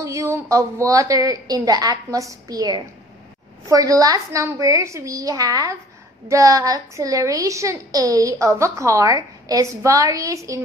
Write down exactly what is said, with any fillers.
volume of water in the atmosphere. For the last numbers, we have the acceleration A of a car is varies in